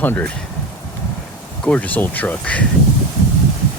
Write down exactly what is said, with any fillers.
one hundred. Gorgeous old truck.